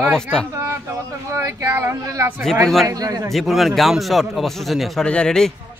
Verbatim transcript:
অবস্থা যে পরিমাণ যে পরিমাণ গাম শট অবস্থনীয় শটে যা রেডি